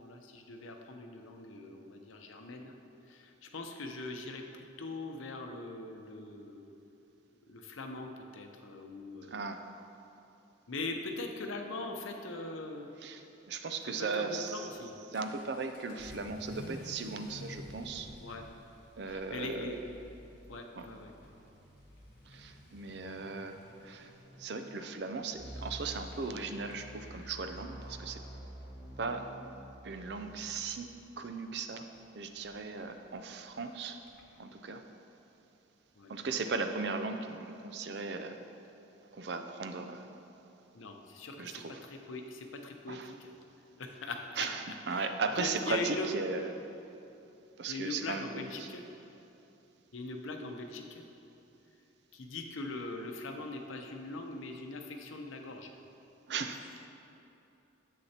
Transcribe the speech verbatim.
Là, si je devais apprendre une langue, on va dire germaine, je pense que j'irais plutôt vers le, le, le flamand peut-être. Euh, ah. Mais peut-être que l'allemand, en fait... Euh, je pense que ça... C'est un peu pareil que le flamand, ça doit pas être si loin que ça, je pense. Ouais. Euh, Elle est... Ouais, ouais, ouais. Mais euh, c'est vrai que le flamand, en soi, c'est un peu original, je trouve, comme choix de langue, parce que c'est pas une langue si connue que ça, je dirais, euh, en France, en tout cas. Ouais. En tout cas, c'est pas la première langue qu'on dirait euh, qu'on va apprendre. Euh, non, c'est sûr que, que c'est pas très poétique. C'est pas très poétique. Ouais, après, c'est pratique. Euh, parce il, y que en Belgique, il y a une blague en Belgique qui dit que le, le flamand n'est pas une langue, mais une affection de la gorge.